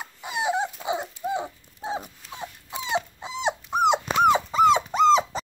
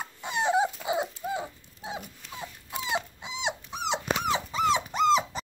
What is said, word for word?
(no speech)